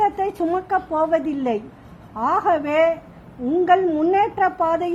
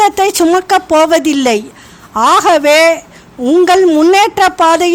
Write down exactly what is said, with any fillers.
சுமக்கப் போவதில்லை. ஆகவே உங்கள் முன்னேற்ற பாதையில்